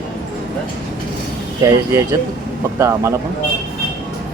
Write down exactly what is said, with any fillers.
त्याच्या याच्यात फक्त आम्हाला पण